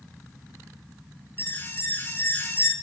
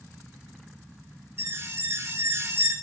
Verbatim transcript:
(no speech)